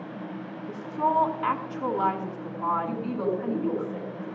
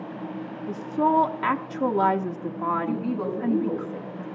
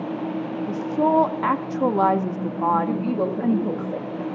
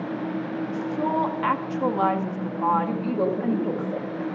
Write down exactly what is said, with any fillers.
The soul actualizes the body and becomes